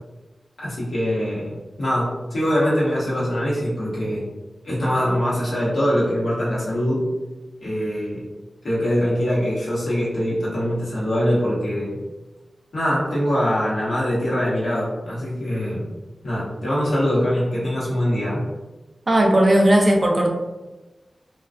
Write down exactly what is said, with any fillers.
Así que, nada, sí, obviamente me voy a hacer los análisis porque esto más, más allá de todo, lo que importa es la salud. Eh, pero quede tranquila que yo sé que estoy totalmente saludable porque, nada, tengo a la madre tierra de mi lado. Así que, nada, te mando un saludo, Cami, que tengas un buen día. Ay, por Dios, gracias por cortar.